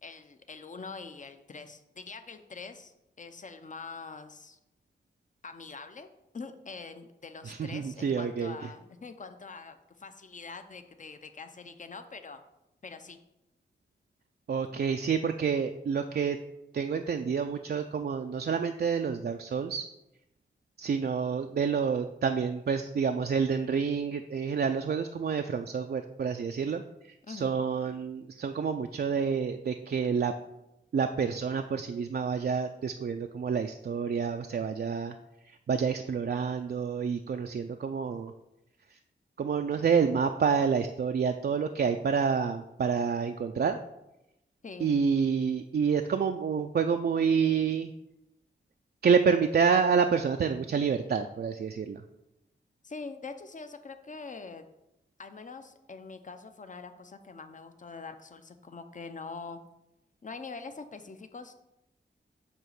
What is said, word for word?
el, el uno y el tres. Diría que el tres es el más amigable eh, de los tres en Sí, cuanto ok. a, en cuanto a facilidad de, de, de qué hacer y qué no, pero, pero sí. Ok, sí, porque lo que tengo entendido mucho, como no solamente de los Dark Souls, sino de lo también, pues, digamos, Elden Ring, en general los juegos como de From Software, por así decirlo, Ujú. son, son como mucho de, de que la, la persona por sí misma vaya descubriendo como la historia, o se vaya, vaya explorando y conociendo como como no sé, el mapa, la historia, todo lo que hay para, para encontrar. Sí. Y, y es como un juego muy que le permite a, a la persona tener mucha libertad, por así decirlo. Sí, de hecho sí, o sea, creo que al menos en mi caso fue una de las cosas que más me gustó de Dark Souls, es como que no, no hay niveles específicos